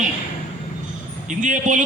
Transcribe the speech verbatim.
ഇന്ത്യയെ പോലും